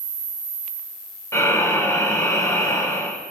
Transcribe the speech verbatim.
(no speech)